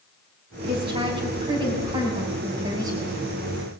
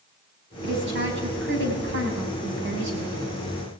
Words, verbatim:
His character proving fun enough for a thirty-year-old.